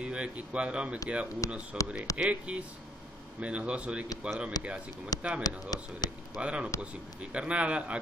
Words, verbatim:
X cuadrado me queda uno sobre X, menos dos sobre X cuadrado me queda así como está, menos dos sobre X cuadrado, no puedo simplificar nada.